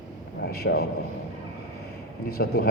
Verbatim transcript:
Masya Allah. Ini suatu hal